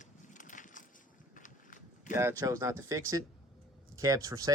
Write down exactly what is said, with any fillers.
Guy chose not to fix it. Cabs for sale.